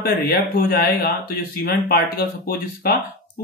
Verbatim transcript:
पे रिएक्ट हो जाएगा तो जो सीमेंट पार्टिकल सपोज इसका